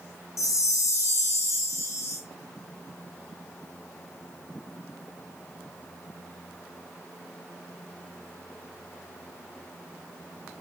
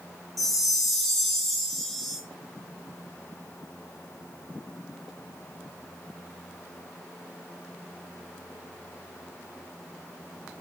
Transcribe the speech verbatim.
(no speech)